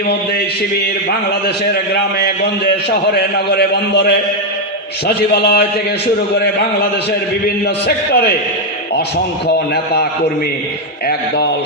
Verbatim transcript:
ইতিমধ্যে শিবির বাংলাদেশের গ্রামে গঞ্জে শহরে নগরে বন্দরে সচিবালয় থেকে শুরু করে বাংলাদেশের বিভিন্ন সেক্টরে অসংখ্য নেতা কর্মী একদল